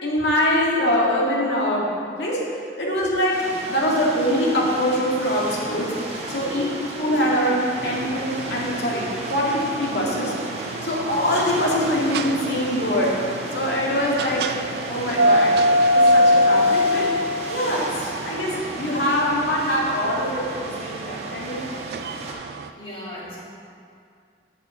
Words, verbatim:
In my uh, urban uh, place, it was like that was the only approach for all schools. So each school had around ten, I mean, sorry, forty to fifty buses. So all the buses went in the same door. So it was like, oh my god, it's such a traffic. But yeah, it's- I guess you have you can't have all of it at the same time, right? Yeah, it's